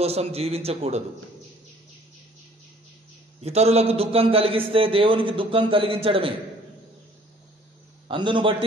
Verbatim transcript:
కోసం జీవించకూడదు. ఇతరులకు దుఃఖం కలిగిస్తే దేవునికి దుఃఖం కలిగించడమే. అందును బట్టి